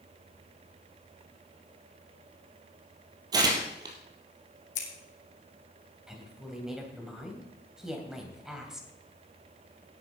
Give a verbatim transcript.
Have you fully made up your mind? He at length asked.